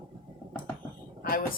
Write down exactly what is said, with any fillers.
I was